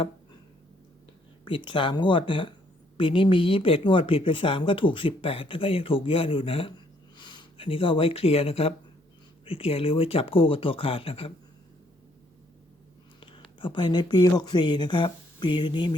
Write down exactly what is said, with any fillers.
ผิดสามงวดนะฮะปีนี้มียี่สิบเอ็ดงวดผิดไปสามก็ถูกสิบแปดแล้วก็ยังถูกเยอะอยู่นะฮะอันนี้ก็ไว้เคลียร์นะครับไว้เคลียร์หรือไว้จับคู่กับตัวขาดนะครับต่อไปในปีหกสี่นะครับปีนี้